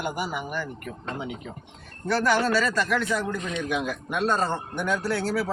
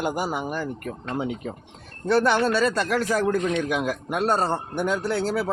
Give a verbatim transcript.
தான் நாங்கள் நிற்கும் நம்ம நிற்கும். இங்கே வந்து அங்கே நிறைய தக்காளி சாகுபடி பண்ணியிருக்காங்க, நல்ல ரகம். இந்த நேரத்தில் எங்கேயுமே